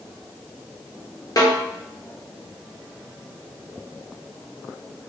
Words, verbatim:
(no speech)